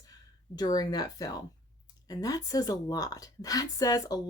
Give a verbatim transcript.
during that film. And that says a lot. That says a